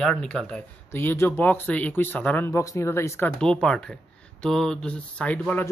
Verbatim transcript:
Yard निकलता है। तो ये जो बॉक्स है ये कोई साधारण बॉक्स नहीं रहता, इसका दो पार्ट है। तो साइड वाला जो